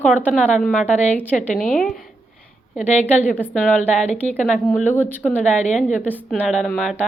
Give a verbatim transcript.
కొడుతున్నారనమాట రేగి చెట్టుని. రేగలు చూపిస్తున్నాడు వాళ్ళ డాడీకి. ఇక నాకు ముళ్ళు గుచ్చుకుంది డాడీ అని చూపిస్తున్నాడు అనమాట.